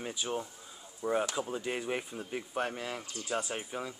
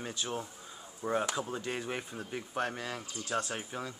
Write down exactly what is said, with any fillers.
Mitchell, we're a couple of days away from the big fight, man. Can you tell us how you're feeling?